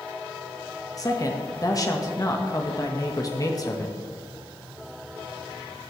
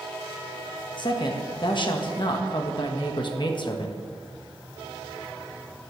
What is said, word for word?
Second, thou shalt not covet thy neighbor's maidservant.